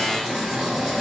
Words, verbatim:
(no speech)